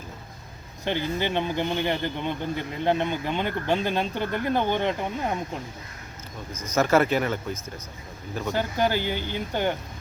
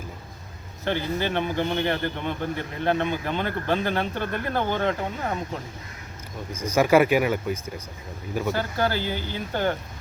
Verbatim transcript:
Sir ಹಿಂದೆ ನಮ್ಮ ಗಮನಕ್ಕೆ ಅದು ಗಮನ ಬಂದಿರಲಿಲ್ಲ. ನಮ್ಮ ಗಮನಕ್ಕೆ ಬಂದ ನಂತರದಲ್ಲಿ ನಾವು ಹೋರಾಟವನ್ನು ಹಮ್ಮಿಕೊಂಡಿದ್ದೀವಿ. ಓಕೆ ಸರ್, ಸರ್ಕಾರಕ್ಕೆ ಏನು ಹೇಳಕ್ಕೆ ಬಯಸ್ತೀರಾ ಸರ್ ಇದ್ರ ಬಗ್ಗೆ? ಸರ್ಕಾರ ಇಂಥ